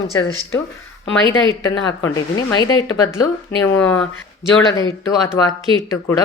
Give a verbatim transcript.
ಚಮಚದಷ್ಟು ಮೈದಾ ಹಿಟ್ಟನ್ನು ಹಾಕ್ಕೊಂಡಿದ್ದೀನಿ. ಮೈದಾ ಹಿಟ್ಟು ಬದಲು ನೀವು ಜೋಳದ ಹಿಟ್ಟು ಅಥವಾ ಅಕ್ಕಿ ಹಿಟ್ಟು ಕೂಡ